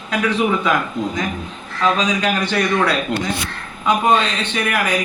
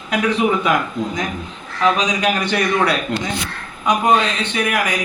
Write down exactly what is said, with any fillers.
എൻ്റെ ഒരു സുഹൃത്താണ്. അപ്പൊ നിനക്ക് അങ്ങനെ ചെയ്തുകൂടെ? അപ്പൊ ശരിയാണ്,